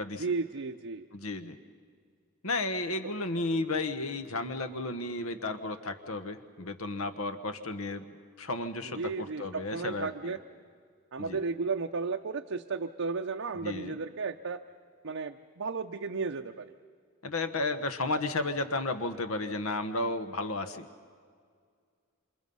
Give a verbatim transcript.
জি, দিছে। জি, জি। জি, জি। না এ এগুলো নিয়েই ভাই এই ঝামেলাগুলো নিয়েই ভাই তারপরও থাকতে হবে। বেতন না পাওয়ার কষ্ট নিয়ে জি, সামঞ্জস্যতা জি, করতে হবে। সবসময় এছাড়া আর কি। থাকবে। জি, আমাদের এগুলা মোকাবেলা করে চেষ্টা করতে হবে যেন আমরা জি। নিজেদেরকে একটা মানে ভালোর দিকে নিয়ে যেতে পারি। এটা এটা এটা সমাজ হিসাবে যাতে আমরা বলতে পারি যে না আমরাও ভালো আছি।